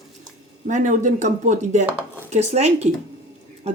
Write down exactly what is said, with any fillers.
У мене один компот йде кисленький,